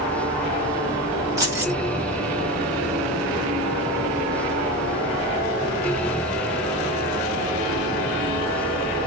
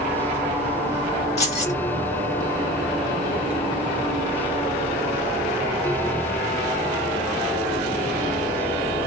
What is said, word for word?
(no speech)